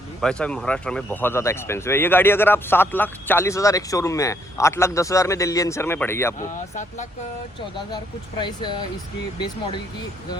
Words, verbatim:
भाई साहब महाराष्ट्र में बहुत ज़्यादा एक्सपेंसिव है ये गाड़ी। अगर आप सात लाख चालीस हज़ार एक शोरूम में है, आठ लाख दस हज़ार में दिल्ली एनसीआर में पड़ेगी आपको। सात लाख चौदह हज़ार कुछ प्राइस इसकी बेस मॉडल की